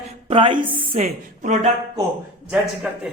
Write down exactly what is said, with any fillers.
Price से product को जज करते हैं।